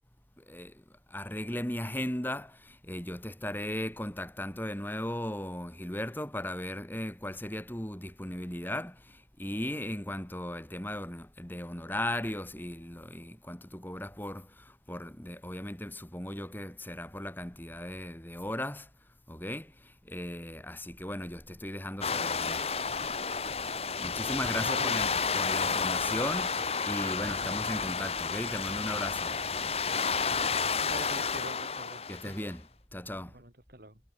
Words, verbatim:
eh, arregle mi agenda, eh, yo te estaré contactando de nuevo, Gilberto, para ver eh, cuál sería tu disponibilidad. Y en cuanto al tema de, horno- de honorarios y, lo- y cuánto tú cobras por, por de- obviamente supongo yo que será por la cantidad de, de horas, ¿ok? Eh, así que bueno, yo te estoy dejando saber. Muchísimas gracias por la, por la información y bueno, estamos en contacto, ¿ok? Te mando un abrazo. Gracias, igualmente, un Que abrazo. estés bien. Chao, chao. Igualmente, hasta luego.